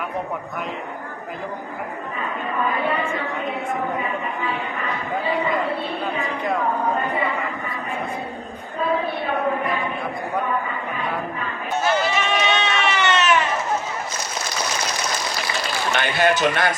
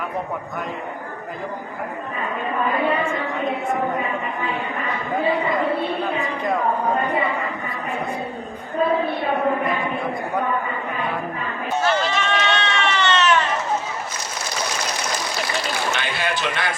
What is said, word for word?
ความปลอดภัยนายกท่านนายเศรษฐาทวีสินนายกรัฐมนตรีและนายแพทย์ธีรนันท์ศรีแก้วรัฐมนตรีว่าการกระทรวงสาธารณสุขนายกองค์การจังหวัดประธานนายแพทย์ชลน่าน